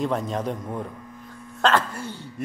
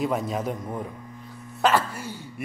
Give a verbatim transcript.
bagnado en oro.